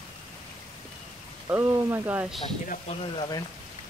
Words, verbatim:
Oh my gosh. Aquí la pongo de la ven.